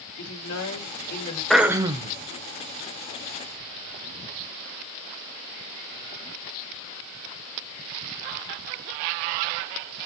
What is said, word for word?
It is known in the